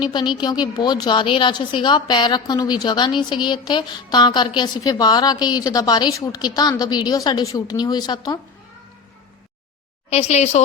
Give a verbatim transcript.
ਨਹੀਂ ਪਨੀ ਕਿਉਂਕਿ ਬਹੁਤ ਜ਼ਿਆਦਾ ਰਸ਼ ਸੀਗਾ, ਪੈਰ ਰੱਖਣ ਨੂੰ ਵੀ ਜਗ੍ਹਾ ਨਹੀਂ ਸੀਗੀ ਇੱਥੇ, ਤਾਂ ਕਰਕੇ ਅਸੀਂ ਫਿਰ ਬਾਹਰ ਆ ਕੇ ਜਿੱਦਾਂ ਬਾਹਰ ਹੀ ਸ਼ੂਟ ਕੀਤਾ, ਅੰਦਰ ਵੀਡੀਓ ਸਾਡੇ ਸ਼ੂਟ ਨਹੀਂ ਹੋਈ ਸਾਤੋਂ, ਇਸ ਲਈ ਸੋ